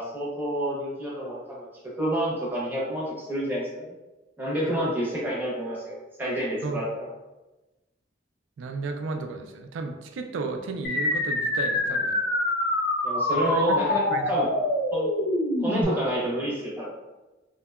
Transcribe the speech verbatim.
相当人気だと思う。多分ひゃくまんとかにひゃくまんとかするじゃないですか。何百万っていう世界になると思いますよ。最前列があるから。何百万とかですよね。多分チケットを手に入れること自体が多分。いや、それは、だから多分、骨とかないと無理っすよ、多分。